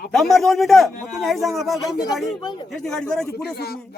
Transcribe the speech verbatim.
दमदार दोन मिनिटं मग तुम्ही आई सांगा बा गाडी गाडी करायची पुढे सुटली